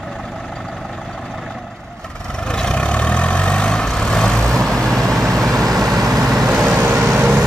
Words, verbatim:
(no speech)